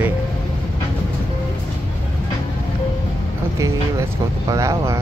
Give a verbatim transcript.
Okay, let's go to Palawan.